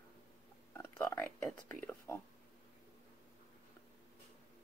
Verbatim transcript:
That's alright, it's beautiful.